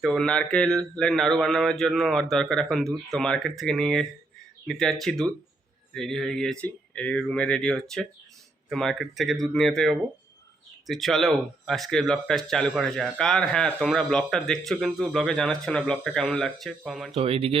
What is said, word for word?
তো নারকেলের নাড়ু বানানোর জন্য আর দরকার এখন দুধ। তো মার্কেট থেকে নিয়ে নিতে যাচ্ছি দুধ। রেডি হয়ে গিয়েছি, এই রুমে রেডি হচ্ছে। তো মার্কেট থেকে দুধ নিতে যাবো। তো চলো আজকে ব্লগটা চালু করা যাক। আর হ্যাঁ, তোমরা ব্লগটা দেখছো কিন্তু ব্লগে জানাচ্ছ না ব্লগটা কেমন লাগছে কমেন্ট। তো এইদিকে